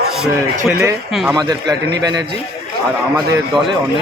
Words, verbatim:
ছেলে আমাদের প্ল্যাটিনি ব্যানার্জি, আর আমাদের দলে অনেক